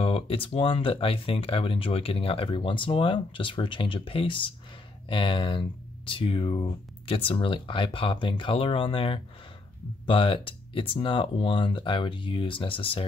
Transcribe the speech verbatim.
So it's one that I think I would enjoy getting out every once in a while, just for a change of pace and to get some really eye-popping color on there, but it's not one that I would use necessarily